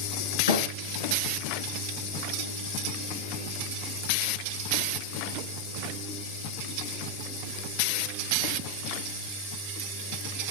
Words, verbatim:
(no speech)